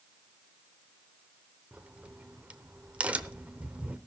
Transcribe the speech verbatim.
(no speech)